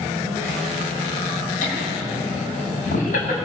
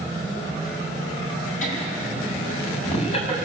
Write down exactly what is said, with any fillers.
(no speech)